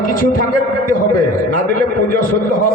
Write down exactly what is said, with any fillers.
কিছু থাকে দিতে হবে, না দিলে পুজো শুদ্ধ হবে।